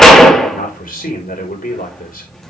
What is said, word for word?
I had not foreseen that it would be like this.